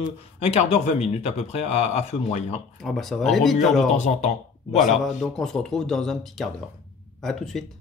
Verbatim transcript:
un quart d'heure, vingt minutes à peu près à, à feu moyen. Ah bah ça va aller vite alors. De temps en temps. Bah voilà. Ça va, donc on se retrouve dans un petit quart d'heure. À tout de suite.